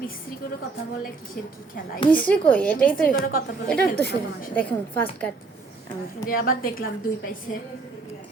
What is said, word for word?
বিশ্রী করে কথা বলে কিসের কি খেলা বিশ্রী কই এটাই তো কথা বলে এটা তো শুনুন দেখুন ফার্স্ট কাট যে আবার দেখলাম দুই পাইছে